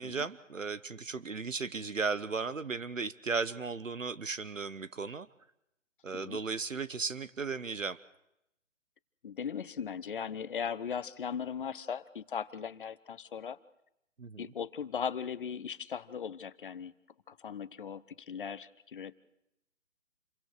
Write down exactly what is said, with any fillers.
Deneyeceğim, eee, çünkü çok ilgi çekici geldi bana da. Benim de ihtiyacım olduğunu düşündüğüm bir konu. Hı Eee, hı. dolayısıyla kesinlikle deneyeceğim. Denemelisin bence. Yani, eğer bu yaz planların varsa bir tatilden geldikten sonra Hı hı. bir otur, daha böyle bir iştahlı olacak yani o kafandaki o fikirler, fikir üret